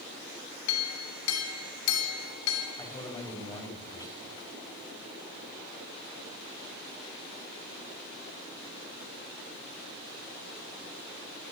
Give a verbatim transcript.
I told him I didn't want it.